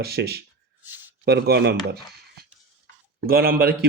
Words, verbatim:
শেষ। পর গ নাম্বার, গ নাম্বারে কি